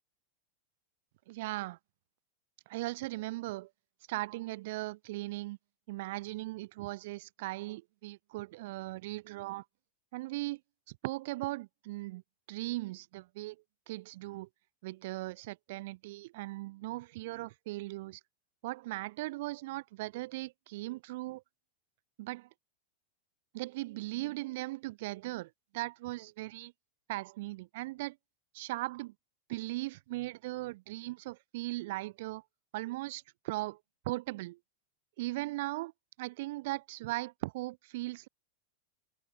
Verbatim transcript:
Yeah, I also remember starting at the cleaning, imagining it was a sky we could uh, redraw, and we spoke about mm, dreams the way kids do, with uh, certainty and no fear of failures. What mattered was not whether they came true, but that we believed in them together. That was very fascinating, and that sharp belief made the dreams of feel lighter, almost pro- portable. Even now, I think that's why hope feels